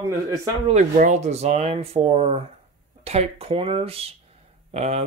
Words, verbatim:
It's not really well designed for tight corners. Uh,